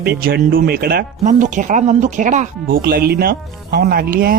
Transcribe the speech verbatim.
झंडू मेकडा. नंदू खेकडा नंदू खेकडा. भूक लागली ना? हो लागली आहे.